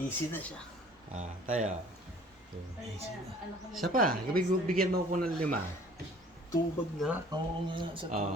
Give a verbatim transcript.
Easy na siya. Ah, tayo. Easy na. Siya pa, bigyan mo ko ng lima. Tubag na. Oo nga. Sa oh.